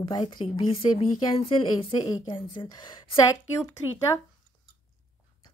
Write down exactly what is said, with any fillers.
by three, B से B cancel, ए से ए cancel, सेक cube theta